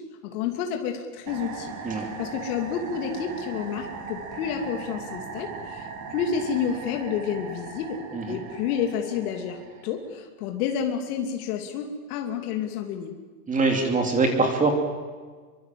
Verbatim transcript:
Encore une fois, ça peut être très utile. Ouais. Parce que tu as beaucoup d'équipes qui remarquent que plus la confiance s'installe, plus ces signaux faibles deviennent visibles et Mhm. plus il est facile d'agir tôt pour désamorcer une situation avant qu'elle ne s'envenime. Oui, justement, c'est vrai que parfois